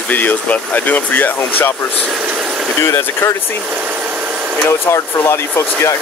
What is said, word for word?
videos, but I do them for you at-home shoppers. We do it as a courtesy. We know it's hard for a lot of you folks to get out here.